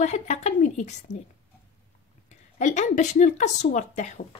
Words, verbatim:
واحد أقل من إكس اثنين. الآن باش نلقى الصور تاعهم